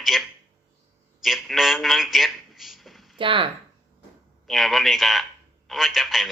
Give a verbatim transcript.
เจ็ดเจ็ดหนึ่งหนึ่งเจ็ดจ้าเออวันนี้ก็ไม่จับให้